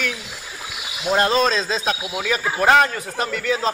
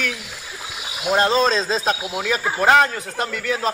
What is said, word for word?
moradores de esta comunidad que por años están viviendo